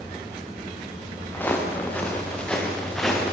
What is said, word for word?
(no speech)